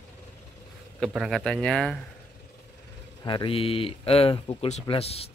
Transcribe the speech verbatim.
keberangkatannya hari eh pukul sebelas